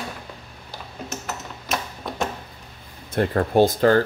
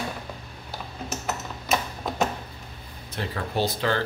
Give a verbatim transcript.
Take our pull start,